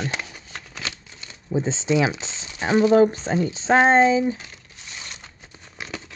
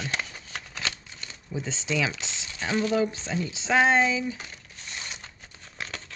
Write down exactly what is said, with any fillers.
with the stamped envelopes on each side.